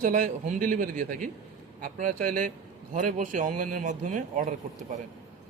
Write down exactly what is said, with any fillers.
জেলায় home delivery দিয়ে থাকি। আপনারা চাইলে ঘরে বসে অনলাইনের মাধ্যমে অর্ডার করতে পারেন।